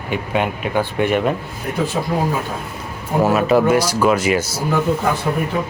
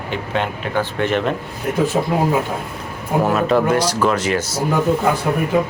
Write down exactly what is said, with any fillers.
এই প্যান্টটা কাজ পেয়ে যাবেন। এটা স্বপ্ন ওন্নাটা ওন্নাটা বেশ গর্জিয়াস। ওন্না তো কাজ হবে তো